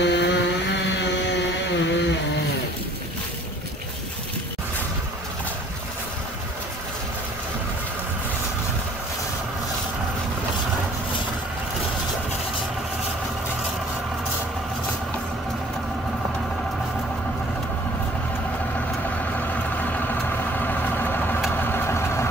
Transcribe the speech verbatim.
(no speech)